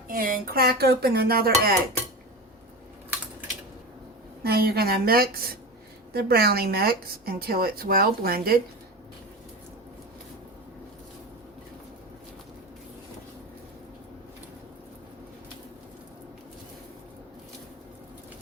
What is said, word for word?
and crack open another egg. Now you're going to mix the brownie mix until it's well blended.